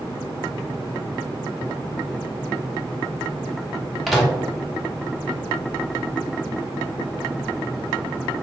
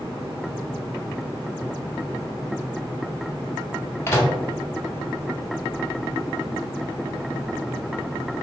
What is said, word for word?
(no speech)